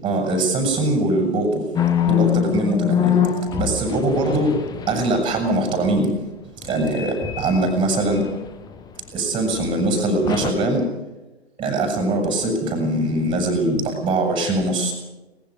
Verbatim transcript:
اه السامسونج والاوبو دول اكتر اتنين متنوعين، بس الاوبو برضو اغلى بحبه محترمين. يعني عندك مثلا السامسونج النسخه ال اتناشر رام، يعني اخر مره بصيت كان نازل ب اربعة وعشرين ونص،